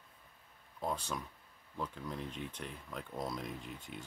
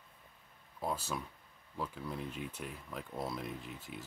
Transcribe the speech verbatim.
awesome looking Mini G T, like all Mini G Ts